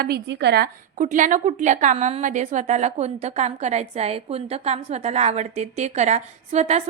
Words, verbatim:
Busy करा. कुठल्या ना कुठल्या कामांमध्ये स्वतःला कोणतं काम करायचं आहे, कोणतं काम स्वतःला आवडते ते करा. स्वतः